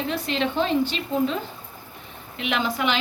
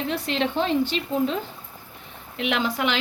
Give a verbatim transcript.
இது சீரகம், இஞ்சி, பூண்டு எல்லா மசாலாயும்